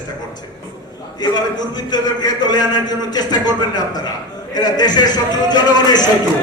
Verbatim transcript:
চেষ্টা করছে। এভাবে দুর্বৃত্তদেরকে দলে আনার জন্য চেষ্টা করবেন না আপনারা, এরা দেশের শত্রু, জনগণের শত্রু।